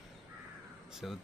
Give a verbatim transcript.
So